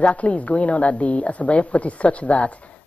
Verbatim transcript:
exactly is going on at the Asaba Airport is such that